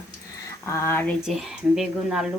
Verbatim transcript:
আর এই যে বেগুন আলু